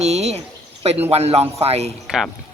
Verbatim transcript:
นี้เป็นวันลองไฟครับ